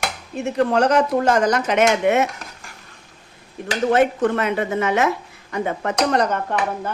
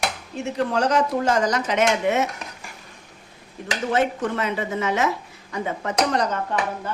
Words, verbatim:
இதுக்கு மிளகாத்தூள் அதெல்லாம் கிடையாது. இது வந்து ஒயிட் குருமான்றதுனால அந்த பச்சை மிளகா காரம் தான்.